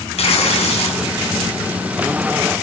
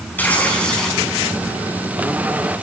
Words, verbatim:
(no speech)